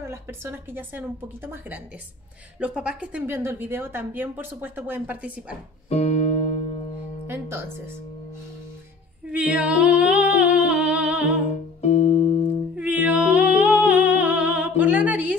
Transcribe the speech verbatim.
para las personas que ya sean un poquito más grandes. Los papás que estén viendo el video también, por supuesto, pueden participar. Entonces, via, via, por la nariz.